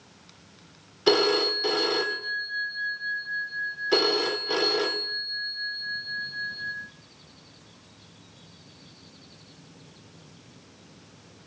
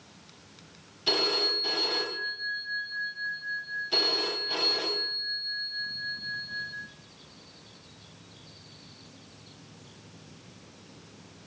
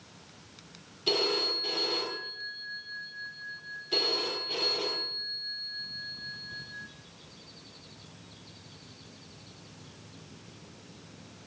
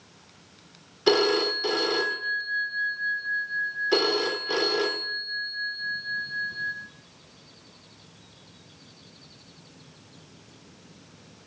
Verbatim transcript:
(no speech)